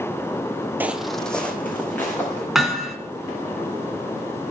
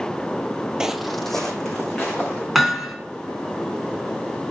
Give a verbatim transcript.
(no speech)